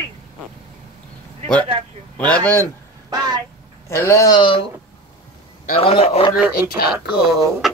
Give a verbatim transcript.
What, what happened? Bye. Hello. I want to order a taco.